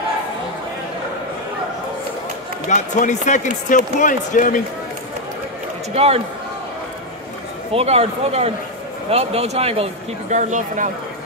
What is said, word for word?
You got twenty seconds till points, Jeremy. Get your guard. Full guard, full guard. Nope, don't triangle. Keep your guard low for now.